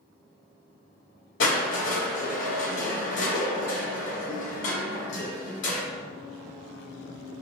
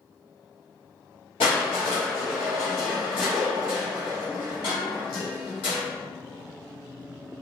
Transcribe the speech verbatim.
(no speech)